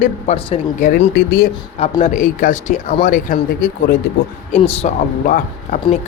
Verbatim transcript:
Hundred percent guarantee দিয়ে আপনার এই কাজটি আমার এখান থেকে করে দেব ইনশাআল্লাহ। আপনি